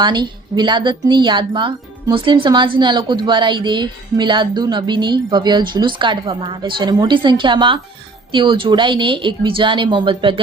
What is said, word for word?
ની વિલાદતની યાદમાં મુસ્લિમ સમાજના લોકો દ્વારા ઈદે મિલાદુન નબીની ભવ્ય જુલુસ કાઢવામાં આવે છે અને મોટી સંખ્યામાં તેઓ જોડાઈને એકબીજાને મોહમ્મદ